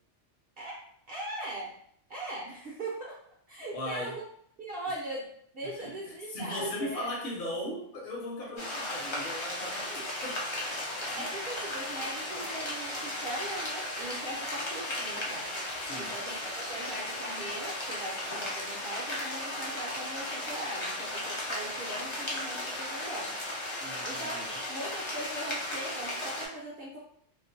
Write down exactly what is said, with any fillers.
É, é. Uai. E olha, deixa eu Se você deslizar, me né? falar que não, eu vou ficar preocupado, mas eu acho que ela vai. É porque assim, os médicos eles chamam, né? Eles têm essa paciência. Tipo, Sim. a pessoa pode entrar de carreira, que vai fazer aposentar, e também eles entrar como temporário, que a pessoa que saiu por ano simplesmente aposentar. Então, Entendi. muitas pessoas chegam só para fazer tempo